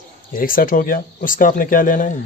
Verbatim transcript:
एक सेट हो गया। उसका आपने क्या लेना है,